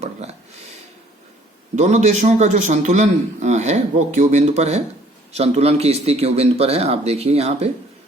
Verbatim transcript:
पड़ रहा है। दोनों देशों का जो संतुलन है वो क्यू बिंदु पर है, संतुलन की स्थिति क्यू बिंदु पर है। आप देखिए यहाँ पे